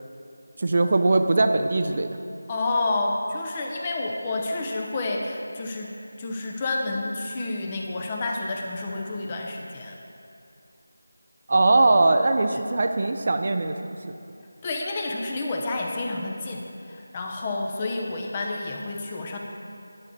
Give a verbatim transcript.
就是会不会不在本地之类的？哦，就是因为我我确实会，就是就是专门去那个我上大学的城市会住一段时间。哦，那你是不是还挺想念那个城市？对，因为那个城市离我家也非常的近，然后所以我一般就也会去我上